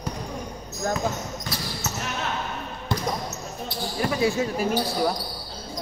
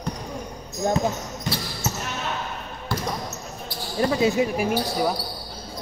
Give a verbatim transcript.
Wala pa. Ano ba tayo score? ten minutes, di ba?